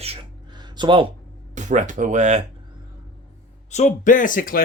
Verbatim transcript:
So I'll prep away. So basically,